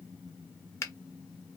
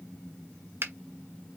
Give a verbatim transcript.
(no speech)